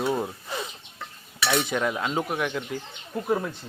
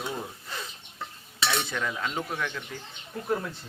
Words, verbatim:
काही विचारायला आणि लोक काय करते कुकर म्हणजे